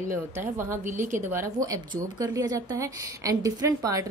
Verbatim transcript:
में होता है वहां विली के द्वारा वो एब्जॉर्ब कर लिया जाता है एंड डिफरेंट पार्ट